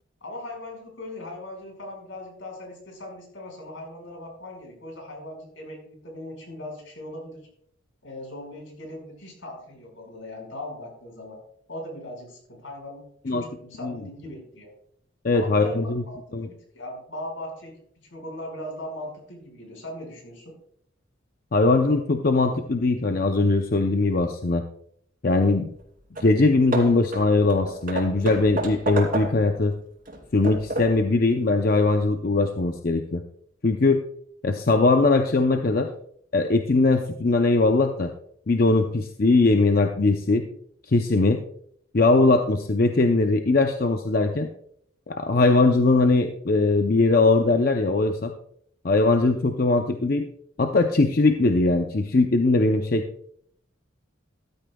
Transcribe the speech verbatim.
Ama hayvancılık öyle değil. Hayvancılık falan birazcık daha sen istesen de istemesen o hayvanlara bakman gerekiyor. O yüzden hayvancılık emeklilikte benim için birazcık şey olabilir. E, zorlayıcı gelebilir. Hiç tatil yok onda da yani daha baktığın zaman. O da birazcık sıkıntı. Hayvan çocuk senden ilgi bekliyor. Evet, Ama hayvancılık mantıklı sistemi. bir tık ya. Bağ bahçe ekip biçmek onlar biraz daha mantıklı gibi geliyor. Sen ne düşünüyorsun? Hayvancılık çok da mantıklı değil. Hani az önce söylediğim gibi aslında. Yani gece gündüz onun başına ayrılamazsın. Yani güzel bir emeklilik hayatı sürmek isteyen bir bireyin bence hayvancılıkla uğraşmaması gerekiyor. Çünkü ya sabahından akşamına kadar ya etinden sütünden eyvallah da bir de onun pisliği, yemi, nakliyesi, kesimi, yavrulatması, veterineri, ilaçlaması derken ya hayvancılığın hani e, bir yere ağır derler ya o hesap. Hayvancılık çok da mantıklı değil. Hatta çiftçilik dedi yani. Çiftçilik dediğim de benim şey